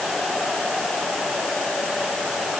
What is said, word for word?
(no speech)